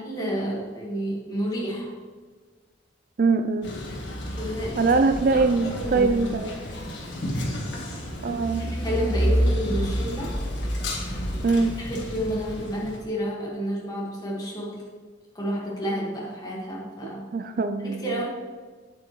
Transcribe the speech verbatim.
امم على الأقل هتلاقي الستايل بتاعك. اه. هل بقيتي مبسوطة؟ امم في يوم أنا وبنات كتيرة مقابلناش بعض بسبب الشغل، كل واحدة اتلهت بقى في حياتها، ف بقالي كتير أوي